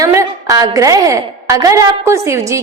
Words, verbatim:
आग्रह है, अगर आपको शिव जी